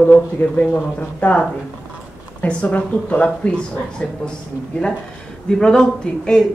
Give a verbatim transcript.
prodotti che vengono trattati e soprattutto l'acquisto, se possibile, di prodotti e